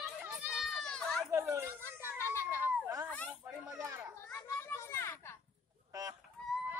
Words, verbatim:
बड़ी मजा आ रहा।